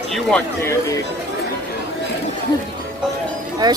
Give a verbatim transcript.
You want candy.